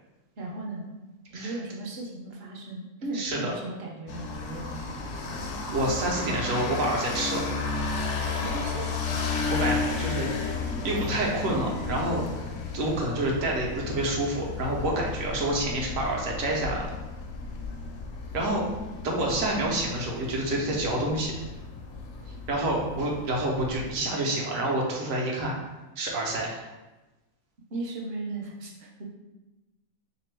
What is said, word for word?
然后呢，你有什么事情发生，是的。你有什么感觉吗？你觉得吗？我三四点的时候我把耳先吃了，我感觉就是因为我太困了，然后我可能就是戴的也不是特别舒服，然后我感觉是我潜意识把耳塞摘下来了，然后等我下一秒醒的时候，我就觉得嘴里在嚼东西，然后我然后我就一下就醒了，然后我吐出来一看是耳塞。你是不是